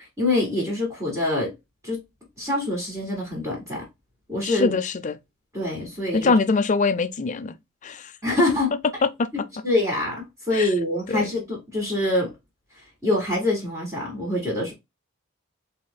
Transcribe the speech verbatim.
因为也就是苦着，就相处的时间真的很短暂。我是是的，是的。对，所以那照就是 你这么说，我也没几年了。是呀，所以我还对。是都就是有孩子的情况下，我会觉得